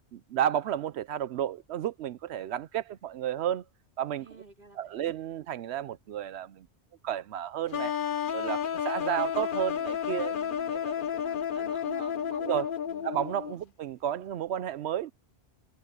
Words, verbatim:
Đá bóng là môn thể thao đồng đội, nó giúp mình có thể gắn kết với mọi người hơn và mình cũng À, ra là trở vậy. lên thành ra một người là mình cũng cởi mở hơn này, rồi là cũng xã giao tốt hơn này kia. Đúng rồi, đá bóng nó cũng giúp mình có những cái mối quan hệ mới.